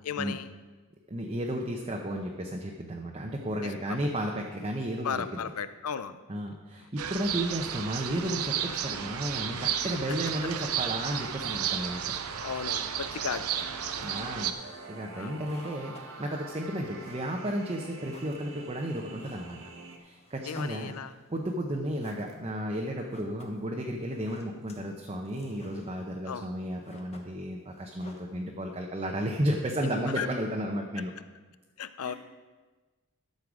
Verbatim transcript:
ఏమని? ని ఏదో ఒకటి తీసుకురాపో అని జెప్పేసని చెప్పిద్దనమాట. అంటే కూరగాయలు కానీ, తీసుకురాపో. పాల ప్యాకెట్లు గానీ ఏదో ఒకటి పాల పాల చెప్పిద్ది. ప్యాకెట్. అవునవును. ఆ! ఇప్పటిదాకా ఏం చేస్తున్నామా? ఏదో ఒకటి చెప్పొచ్చు కదా! నువ్వు కరెక్ట్‌గా బయలుదేరిన చెప్పాలా అని చెప్పేసనడుగుతాను నేనైతే. అవునవును. కొద్ది కాదు. ఆ! ఇక అక్కడేంటనంటే నాకదొక సెంటిమెంటు. వ్యాపారం చేసే ప్రతి ఒక్కళ్ళకి కూడా ఇదొకటుంటదనమాట. ఏమని? ఖచ్చితంగా ఎలా? పొద్దు పొద్దున్నే ఇలాగ ఆహ్, ఎళ్ళేటప్పుడు గుడి దగ్గరికెళ్ళి దేవుడిని మొక్కుకుంటారు. స్వామి ఈరోజు బాగా జరగాలి అవును. స్వామి వ్యాపారం అనేది బా కస్టమర్లతోటి ఇంటి పాలు కళకళలాడాలి అని చెప్పేసని దండం పెట్టుకొని ఎళ్తాననమాట నేను. అవును.